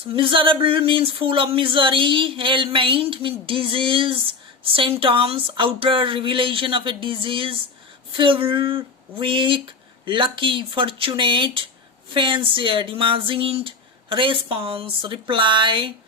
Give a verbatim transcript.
Miserable means full of misery. Ailment means disease. Symptoms, outer revelation of a disease. Feeble, weak, lucky, fortunate. Fancied, imagined. Response, reply.